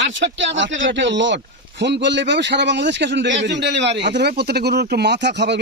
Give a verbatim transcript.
আটষট্টি হাজার টাকা লট। ফোন করলে পাবে সারা বাংলাদেশ ক্যাশ অন ডেলিভারি। প্রত্যেকটা গরুর একটু মাথা খাবার